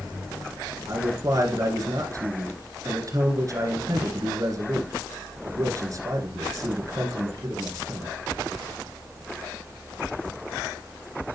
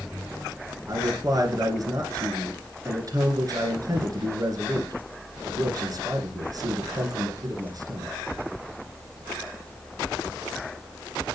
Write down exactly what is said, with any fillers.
I replied that I was not to you, in a tone which I intended to be resolute, which, in spite of me, seemed to come from the pit of my stomach.